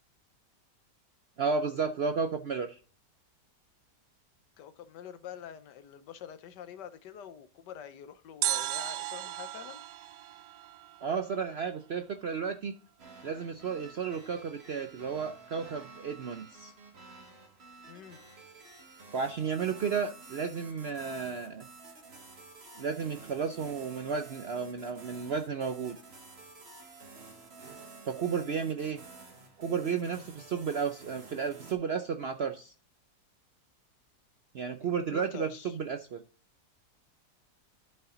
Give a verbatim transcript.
اه بالظبط، اللي هو كوكب ميلر. كوكب ميلر بقى اللي, هن- اللي البشر هتعيش عليه بعد كده، وكوبر هيروح له وهيلاقي صالح الحياة فعلا. اه صالح الحياة، بس هي الفكرة دلوقتي لازم يوصل- يوصلوا للكوكب التالت اللي هو كوكب ادموندز. امم. وعشان يعملوا كده لازم آه لازم يتخلصوا من وزن او من أو من وزن الموجود. فكوبر بيعمل ايه؟ كوبر بيرمي نفسه في الثقب الأوس... في الأ- في الثقب الاسود مع تارس. يعني كوبر مين دلوقتي بقى في الثقب تارس؟ الاسود.